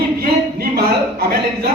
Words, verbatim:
bien ni mal, amen.